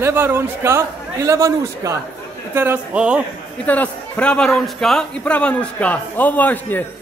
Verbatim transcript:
Lewa rączka i lewa nóżka. I teraz o, i teraz prawa rączka i prawa nóżka. O właśnie.